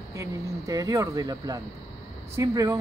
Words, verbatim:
en el interior de la planta. Siempre vamos